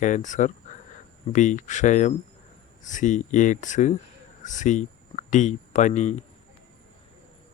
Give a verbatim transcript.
Cancer, B ക്ഷയം, C AIDS, C D പനി.